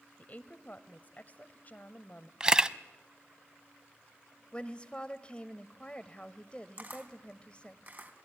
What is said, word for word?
The apricot makes excellent jam and marmalade. When his father came and inquired how he did, he begged of him to sing.